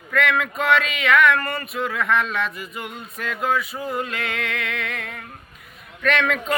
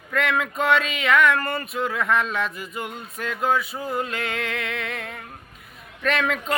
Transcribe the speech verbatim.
প্রেম করিয়া মনসুর হালাজ ঝুলছে গোসুলে প্রেম